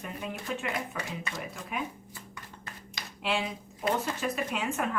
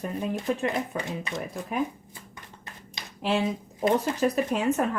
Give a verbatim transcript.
then you put your effort into it, okay? And also just depends on how